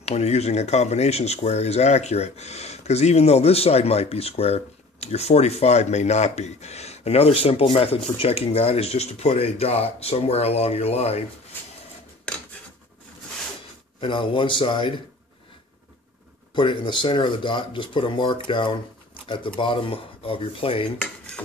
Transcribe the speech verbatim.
when you're using a combination square is accurate. Because even though this side might be square, your forty-five may not be. Another simple method for checking that is just to put a dot somewhere along your line. And on one side, put it in the center of the dot and just put a mark down at the bottom of your plane.